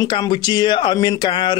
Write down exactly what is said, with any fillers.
Campuchia ឲ្យមានការ